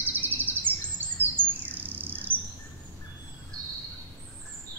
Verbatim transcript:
(no speech)